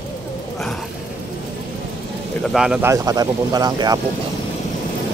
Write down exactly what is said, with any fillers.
Iladaan na tayo, saka tayo pupunta ng Quiapo.